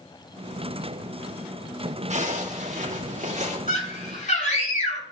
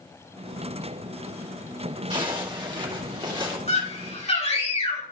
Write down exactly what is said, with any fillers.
(no speech)